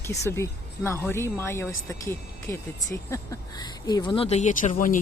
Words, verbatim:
який собі на горі має ось такі китиці. І воно дає червоні